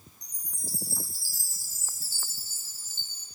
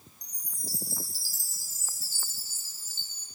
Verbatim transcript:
(no speech)